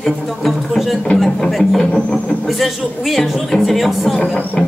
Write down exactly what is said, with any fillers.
Il était encore trop jeune pour l'accompagner. Mais un jour, oui, un jour, ils iraient ensemble.